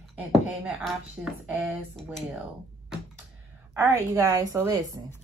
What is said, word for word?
and payment options as well. All right, you guys, so listen,